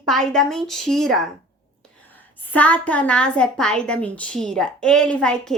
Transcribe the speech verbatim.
pai da mentira. Satanás é pai da mentira. Ele vai querer